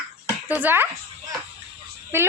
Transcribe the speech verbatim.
तुझा पिल्लू